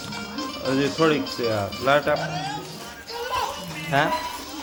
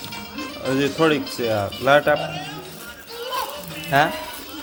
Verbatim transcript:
હજી થોડીક છે. લાટ આપ. હા